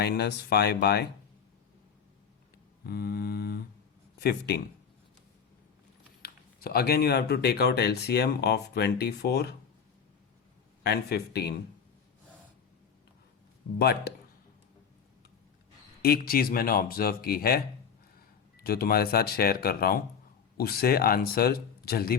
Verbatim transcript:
minus five by um, fifteen. So again you have to take out L C M of twenty-four and fifteen. But एक चीज मैंने observe की है जो तुम्हारे साथ शेयर कर रहा हूं, उससे आंसर जल्दी